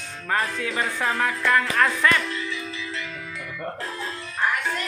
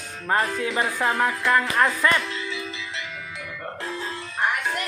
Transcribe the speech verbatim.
Masih bersama Kang Asep.